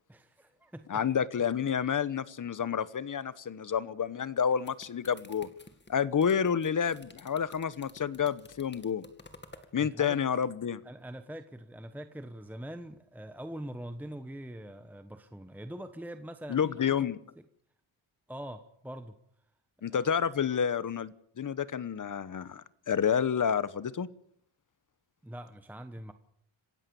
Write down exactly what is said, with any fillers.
عندك لامين يامال نفس النظام، رافينيا نفس النظام، اوباميانج اول ماتش ليه جاب جول، اجويرو اللي لعب حوالي خمس ماتشات جاب فيهم جول. مين انت تاني عارف، يا ربي؟ انا انا فاكر انا فاكر زمان، آه، اول ما رونالدينو جه آه، برشلونه، يا دوبك لعب مثلا. لوك دي يونج. اه برضه. انت تعرف ال- رونالدينو ده كان آه، الريال رفضته. لا مش عندي